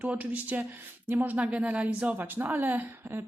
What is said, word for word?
Tu oczywiście nie można generalizować, no ale